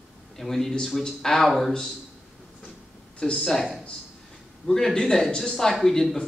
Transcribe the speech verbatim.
And we need to switch hours to seconds. We're going to do that just like we did before.